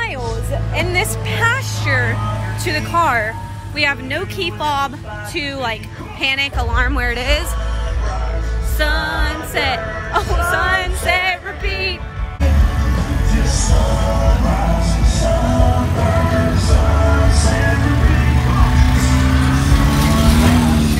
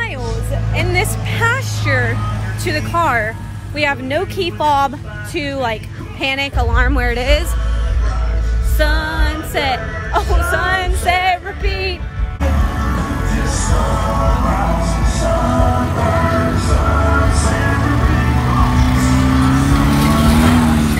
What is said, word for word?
Miles in this pasture to the car. We have no key fob to like panic alarm where it is. Sunset, oh sunset, repeat.